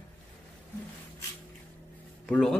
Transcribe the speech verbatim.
물론